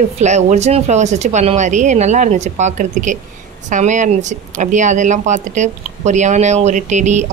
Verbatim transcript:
Original flowers வச்சு பண்ண மாதிரி நல்லா இருந்துச்சு பார்க்குறதுக்கே, செமையாக இருந்துச்சு. அப்படியே அதெல்லாம் பார்த்துட்டு ஒரு யானை, ஒரு டெடி